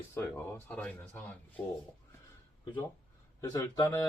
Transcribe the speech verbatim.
있어요. 살아있는 상황이고, 그죠? 그래서 일단은